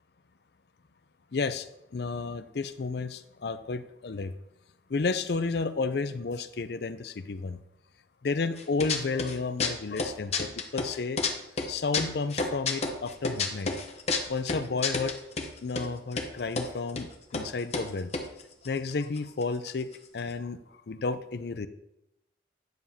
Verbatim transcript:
Yes, no, these moments are quite alive. Village stories are always more scary than the city one. There's an old well near my village temple. People say sound comes from it after midnight. Once a boy heard, no, heard crying from inside the well. Next day he falls sick and without any reason.